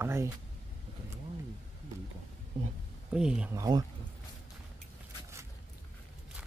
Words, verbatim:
ở đây. Cái gì ngộ à?